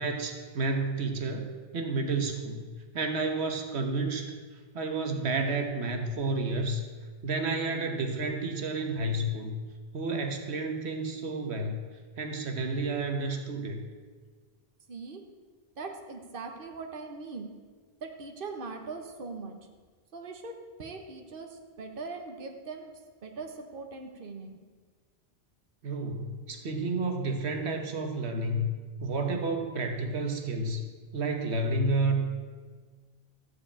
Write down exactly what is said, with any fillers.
maths math teacher in middle school, and I was convinced I was bad at math for years. Then I had a different teacher in high school who explained things so well, and suddenly I understood it. See, that's exactly what I mean. The teacher matters so much. So we should pay teachers better and give them s- better support and training. True. Speaking of different types of learning, what about practical skills like learning art?